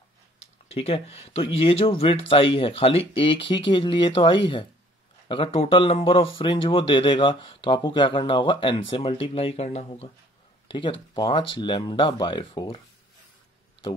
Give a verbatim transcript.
ठीक है, तो ये जो विड्थ आई है खाली एक ही के लिए तो आई है, अगर टोटल नंबर ऑफ फ्रिंज वो दे देगा तो आपको क्या करना होगा, एन से मल्टीप्लाई करना होगा। ठीक है, तो पांच लेमडा बाय फोर, तो